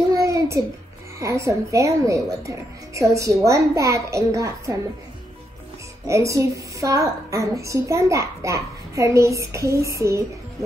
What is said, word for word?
She wanted to have some family with her, so she went back and got some. And she found um she found out that her niece Casey